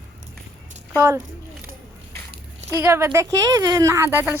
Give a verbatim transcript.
খোল কি করবে দেখি, যদি না দেয় তাহলে